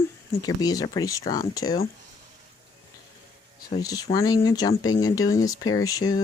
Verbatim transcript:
I think your bees are pretty strong too. So he's just running and jumping and doing his parachute.